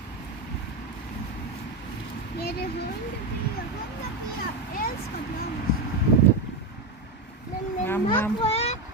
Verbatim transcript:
Ja, de hondenbier, hondenbier elsker blomster. Men, men Ram, ram.